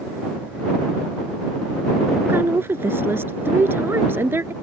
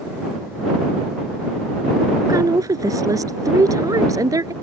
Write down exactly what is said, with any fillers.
I've gone over this list three times, and there